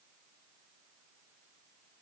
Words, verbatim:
(no speech)